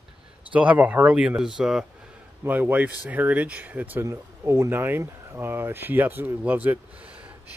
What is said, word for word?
Still have a Harley, and this is uh, my wife's heritage. It's an oh nine. Uh, she absolutely loves it.